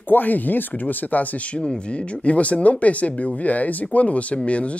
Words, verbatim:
corre risco de você estar assistindo um vídeo e você não perceber o viés, e quando você menos